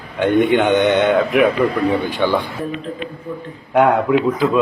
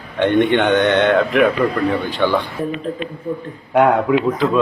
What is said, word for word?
இன்னைக்கு நான் அதை அப்டேட் அப்லோட் பண்ணிடுறேன் இன்ஷா அல்லாஹ். ஆ அப்படி விட்டு